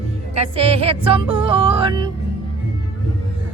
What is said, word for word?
เกษตรสมบูรณ์